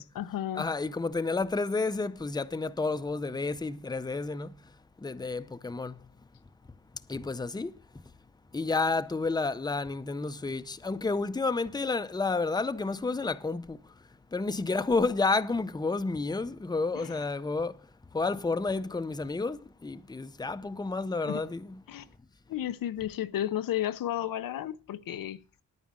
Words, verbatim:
Ajá. Ajá, y como tenía la tres D S, pues ya tenía todos los juegos de D S y tres D S, ¿no? De, de Pokémon. Y pues así. Y ya tuve la, la Nintendo Switch. Aunque últimamente, la, la verdad, lo que más juego es en la compu. Pero ni siquiera juegos, ya como que juegos míos. Juego, o sea, juego, juego al Fortnite con mis amigos. Y pues ya poco más, la verdad. Y así de shooters, ¿no sé, has jugado Valorant? Porque